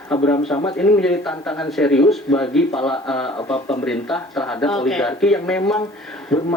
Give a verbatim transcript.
Abraham Samad ini menjadi tantangan serius bagi para uh, apa, pemerintah terhadap okay. oligarki yang memang bermain